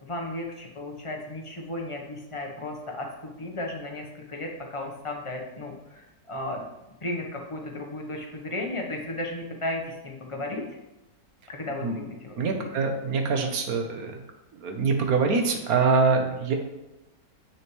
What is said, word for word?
Вам легче, получается, ничего не объясняет, просто отступить даже на несколько лет, пока он сам дает, ну, э, примет какую-то другую точку зрения, то есть вы даже не пытаетесь с ним поговорить, когда вы М, думаете Мне, вообще? к- э, мне кажется, э, не поговорить, а я-